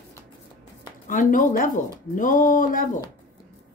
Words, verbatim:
On no level. No level.